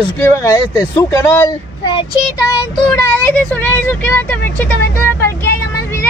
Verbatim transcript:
Suscriban a este su canal Ferchito Aventura. Dejen su like y suscríbanse a Ferchito Aventura para que haya más videos.